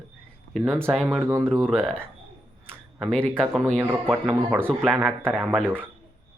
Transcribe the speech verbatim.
ಇನ್ನೊಂದು ಸಹಾಯ ಮಾಡಿದ್ವು ಅಂದ್ರೆ ಇವ್ರು ಅಮೇರಿಕಾಕ್ಕೂ ಏನಾರು ಕೊಟ್ಟು ನಮ್ಮನ್ನು ಹೊಡೆಸೋ ಪ್ಲ್ಯಾನ್ ಹಾಕ್ತಾರೆ ಆಂಬಾಲಿ ಇವ್ರು.